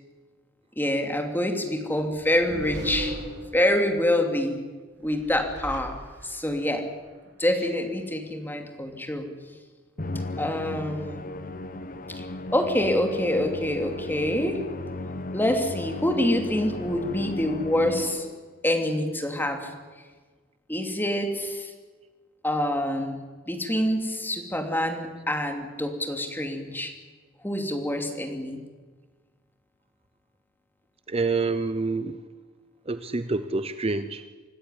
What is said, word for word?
Yeah, I'm going to become very rich, very wealthy with that power. So yeah, definitely taking mind control. Um okay, okay, okay, okay. Let's see. Who do you think would be the worst enemy to have? Is it um between Superman and Doctor Strange? Who is the worst enemy? Um, let me see Doctor Strange.